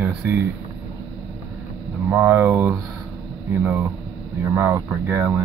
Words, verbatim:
And see the miles, you know, your miles per gallon.